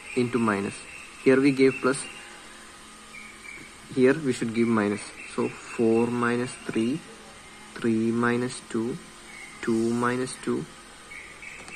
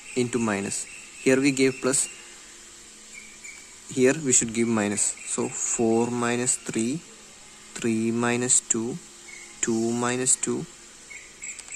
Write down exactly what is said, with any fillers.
into minus. Here we gave plus, here we should give minus. So four minus three, three minus two, two minus two,